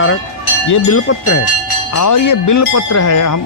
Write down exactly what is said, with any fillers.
कारण ये बिलपत्र है और ये बिलपत्र है हम